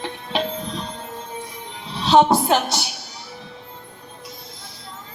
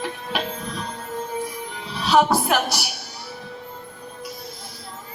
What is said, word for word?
Hapsachi.